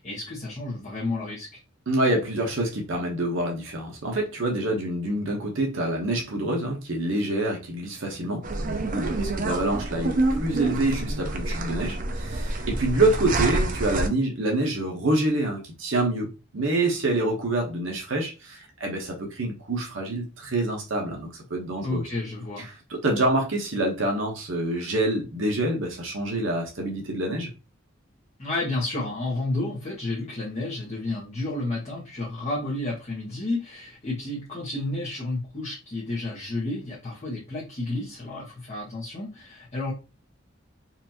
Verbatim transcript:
Et est-ce que ça change vraiment le risque? Ouais, il y a plusieurs choses qui permettent de voir la différence. En fait, tu vois, déjà, d'une d'une d'un côté, tu as la neige poudreuse, hein, qui est légère et qui glisse facilement. Donc le risque d'avalanche, là, est plus élevé juste après une chute de neige. Et puis de l'autre côté, tu as la neige, la neige regelée, hein, qui tient mieux. Mais si elle est recouverte de neige fraîche, eh ben, ça peut créer une couche fragile très instable, hein, donc ça peut être dangereux Ok, aussi. je vois. Toi, tu as déjà remarqué si l'alternance euh, gel-dégel, ben, ça changeait la stabilité de la neige? Ouais, bien sûr, hein. En rando, en fait, j'ai vu que la neige, elle devient dure le matin, puis ramollie l'après-midi. Et puis, quand il neige sur une couche qui est déjà gelée, il y a parfois des plaques qui glissent, alors il faut faire attention. Alors,